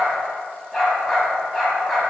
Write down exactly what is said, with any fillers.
(no speech)